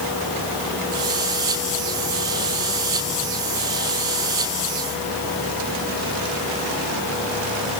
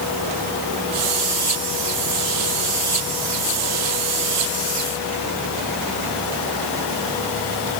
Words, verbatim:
(no speech)